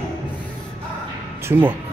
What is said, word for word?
Two more.